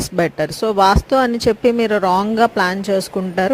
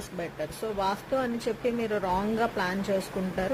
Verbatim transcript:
Better. So వాస్తు అని చెప్పి మీరు రాంగ్గా ప్లాన్ చేసుకుంటారు.